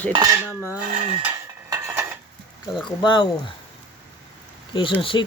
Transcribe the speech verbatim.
Ito namang Kagakubaw, Quezon City.